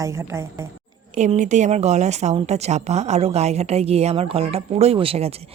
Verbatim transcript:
গাইঘাটায়। এমনিতেই আমার গলার সাউন্ডটা চাপা, আরও গাইঘাটায় গিয়ে আমার গলাটা পুরোই বসে গেছে।